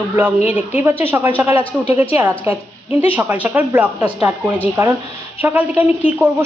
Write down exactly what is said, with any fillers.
blog নিয়ে দেখতেই পাচ্ছ সকাল সকাল আজকে উঠে গেছি আর আজকে কিন্তু সকাল সকাল ব্লগটা স্টার্ট করেছি কারণ সকাল থেকে আমি কি করব